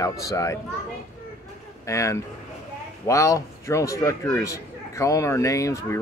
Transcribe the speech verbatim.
outside. And while drill instructor is calling our names, we